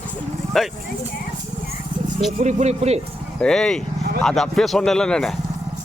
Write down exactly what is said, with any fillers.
ஏய் புடி புடி புடி ஏய் அது அப்பயே சொன்னேன்ல நான்